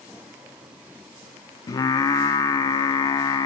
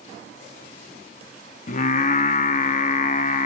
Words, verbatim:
(no speech)